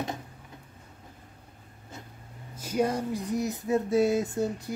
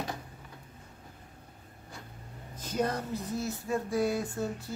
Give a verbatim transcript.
Ce am zis, Verdesul?